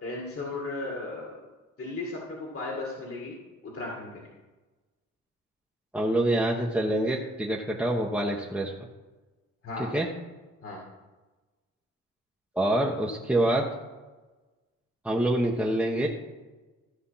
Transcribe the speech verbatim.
Train से और अ, दिल्ली से अपने को बाय बस मिलेगी उत्तराखंड के लिए। हम लोग यहाँ से चलेंगे, टिकट कटाओ भोपाल एक्सप्रेस में। ठीक हाँ। है। हाँ। और उसके बाद हम लोग निकल लेंगे